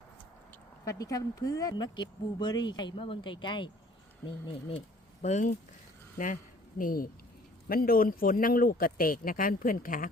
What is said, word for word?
สวัสดีค่ะเพื่อนๆมาเก็บบลูเบอร์รี่ไข่มาเบิ้งใกล้ๆนี่นี่นี่เบิ้งนะนี่มันโดนฝนนั่งลูกกระเตกนะคะเพื่อนขา